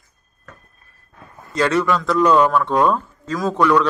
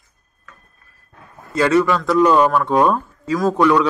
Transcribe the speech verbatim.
ఈ అడవి ప్రాంతాల్లో మనకు ఈము కోళ్ళు కూడా